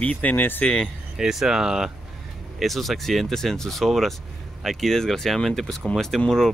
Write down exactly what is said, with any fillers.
eviten ese, esa, esos accidentes en sus obras. Aquí desgraciadamente, pues como este muro